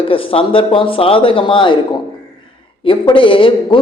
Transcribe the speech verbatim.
சந்தர்ப்பம் சாதகமாக இருக்கும். இப்படி